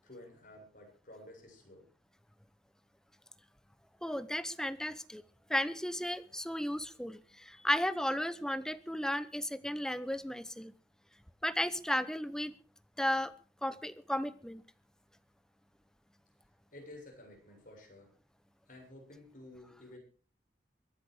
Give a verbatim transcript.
to an app, but progress is slow. Oh, that's fantastic. Fantasy is so useful. I have always wanted to learn a second language myself, but I struggle with the compi- commitment. It is a commitment for sure. I'm hoping to even